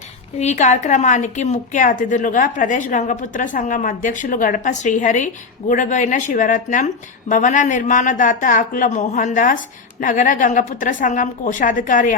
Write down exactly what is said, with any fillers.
ఈ కార్యక్రమానికి ముఖ్య అతిథులుగా ప్రదేశ్ గంగపుత్ర సంఘం అధ్యక్షులు గడప శ్రీహరి, గూడబోయిన శివరత్నం, భవన నిర్మాణదాత ఆకుల మోహన్ దాస్, నగర గంగపుత్ర సంఘం కోశాధికారి